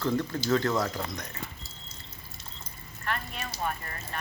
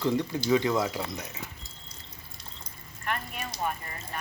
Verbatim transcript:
ఇప్పుడు beauty water ఉంది.